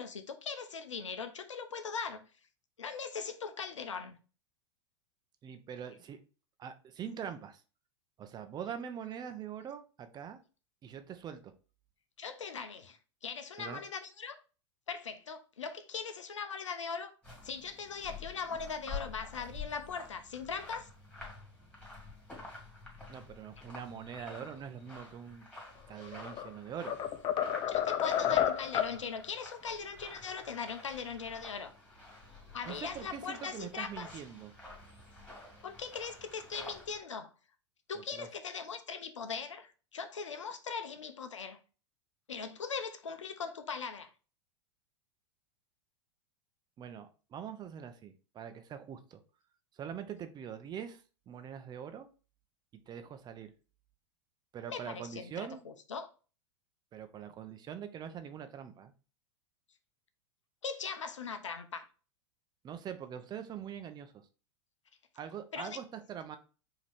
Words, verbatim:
Si tú quieres el dinero, yo te lo puedo dar. No necesito un calderón. Sí, pero sí, ah, sin trampas. O sea, vos dame monedas de oro acá y yo te suelto. Yo te daré. ¿Quieres una pero... moneda de oro? Perfecto. ¿Lo que quieres es una moneda de oro? Si yo te doy a ti una moneda de oro, ¿vas a abrir la puerta sin trampas? No, pero una moneda de oro no es lo mismo que un calderón lleno de oro. Yo te puedo dar un calderón lleno. ¿Quieres un calderón lleno de oro? Te daré un calderón lleno de oro. ¿Abrirás no sé la puerta sin trampas? ¿Por qué crees que te estoy mintiendo? ¿Tú Porque quieres no... que te demuestre mi poder? Yo te demostraré mi poder. Pero tú debes cumplir con tu palabra. Bueno, vamos a hacer así, para que sea justo. Solamente te pido diez monedas de oro y te dejo salir. Pero con la condición... justo. Pero con la condición de que no haya ninguna trampa. ¿Qué llamas una trampa? No sé, porque ustedes son muy engañosos. Algo, algo de... estás tramando.